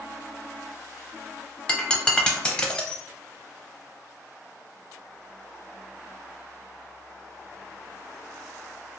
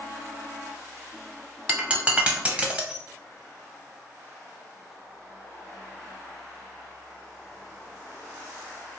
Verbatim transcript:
(no speech)